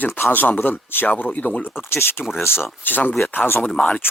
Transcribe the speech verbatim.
탄수화물은 지압으로 이동을 억제시킴으로 해서 지상부에 탄수화물이 많이